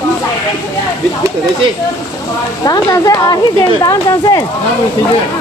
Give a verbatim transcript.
等等先，等等先，阿希姐，等等先。